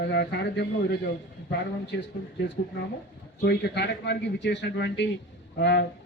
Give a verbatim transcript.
సారథ్యంలో ఈరోజు ప్రారంభం చేసుకు చేసుకుంటున్నాము. సో ఇక కార్యక్రమానికి విచ్చేసినటువంటి